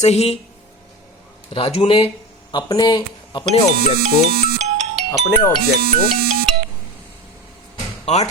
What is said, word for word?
से ही राजू ने अपने अपने ऑब्जेक्ट को अपने ऑब्जेक्ट को आठ